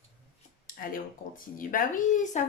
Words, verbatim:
Allez, on continue. Bah oui, ça